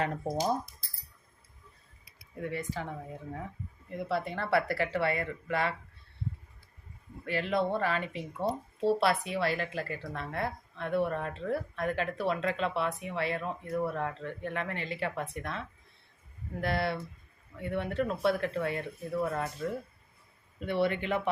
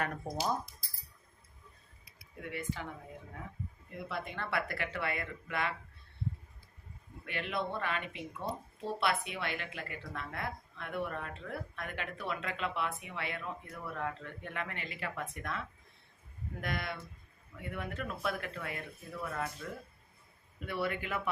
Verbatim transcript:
அனுப்புவோம். இது வேஸ்ட்டான வயருங்க. இது பார்த்திங்கன்னா பத்து கட்டு வயர், பிளாக் எல்லோவும் ராணி பிங்க்கும் பூ பாசியும் வயலட்டில் கேட்டிருந்தாங்க, அது ஒரு ஆர்ட்ரு. அதுக்கடுத்து ஒன்றரை கிலோ பாசியும் வயரும், இது ஒரு ஆர்ட்ரு. எல்லாமே நெல்லிக்காய் பாசி தான். இந்த இது வந்துட்டு முப்பது கட்டு வயர், இது ஒரு ஆர்ட்ரு. இது ஒரு கிலோ